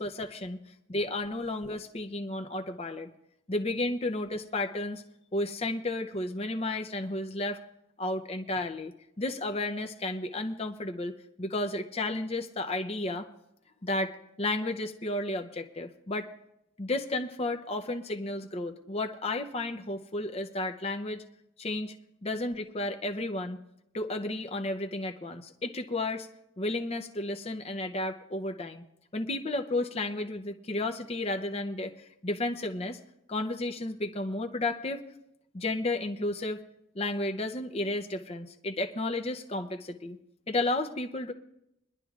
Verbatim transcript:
perception, they are no longer speaking on autopilot. They begin to notice patterns, who is centered, who is minimized, and who is left out entirely. This awareness can be uncomfortable because it challenges the idea that language is purely objective. But discomfort often signals growth. What I find hopeful is that language change doesn't require everyone to agree on everything at once. It requires willingness to listen and adapt over time. When people approach language with curiosity rather than de- defensiveness, conversations become more productive. Gender inclusive language doesn't erase difference, it acknowledges complexity. It allows people to